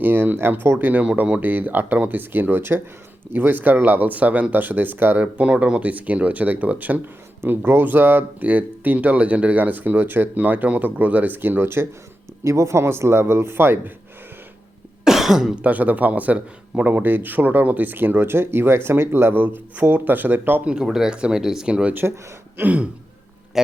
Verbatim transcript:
M ফোরটিনের মোটামুটি আটটার মতো স্ক্রিন রয়েছে। ইভো স্কারের লেভেল সেভেন, তার সাথে স্কারের পনেরোটার মতো স্ক্রিন রয়েছে দেখতে পাচ্ছেন। গ্রোজা তিনটা লেজেন্ডারি গান স্ক্রিন রয়েছে, নয়টার মতো গ্রোজার স্ক্রিন রয়েছে। ইভো ফামাস লেভেল ফাইভ, তার সাথে ফামাসের মোটামুটি ষোলোটার মতো স্ক্রিন রয়েছে। ইভো এক্সামিট লেভেল ফোর, তার সাথে টপ ইনকিউবেটর এক্সামিটের স্ক্রিন রয়েছে।